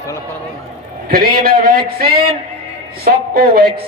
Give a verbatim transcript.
Free में vaccine, सबको vaccine.